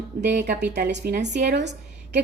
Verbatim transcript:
de capitales financieros, que